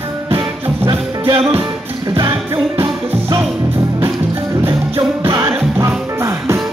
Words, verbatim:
Get yourself together, cause I don't want the soul. Let your body pop.